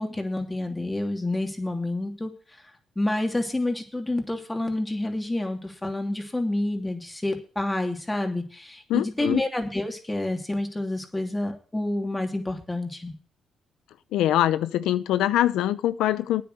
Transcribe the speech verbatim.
que ele não tenha Deus nesse momento, mas acima de tudo não tô falando de religião, tô falando de família, de ser pai, sabe, e de Uhum. temer a Deus que é acima de todas as coisa o mais importante. É, olha, você tem toda a razão e concordo com